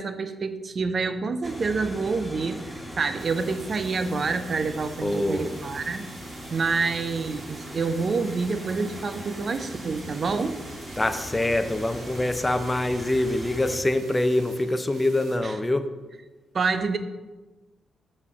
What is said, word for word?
essa perspectiva, eu com certeza vou ouvir, sabe? Eu vou ter que sair agora para levar o cachorro dele fora, mas eu vou ouvir, depois eu te falo o que eu achei, tá bom? Tá certo, vamos conversar mais, Ive. Liga sempre aí, não fica sumida não, viu? Pode deixar.